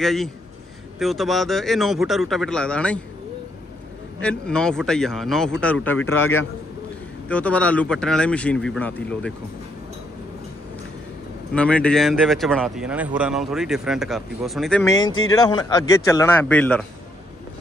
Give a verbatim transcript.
है जी। तो उस तो बाद ये नौ फुटा रूटावीटर लगता है ना जी, ये नौ फुटा ही हाँ नौ फुटा रूटावीटर आ गया। तो उस तो बाद आलू पट्टने वाली मशीन भी बनाती। लो देखो नवें डिजाइन के विच बनाती इन्होंने, होरां नाल थोड़ी डिफरेंट करती, बहुत सोहनी। तो मेन चीज़ जिहड़ा हुण अगे चलना है बेलर,